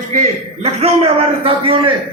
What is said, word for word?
लखनऊ में हमारे साथियों ने